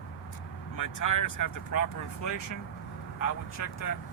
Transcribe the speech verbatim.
my tires have the proper inflation. I would check that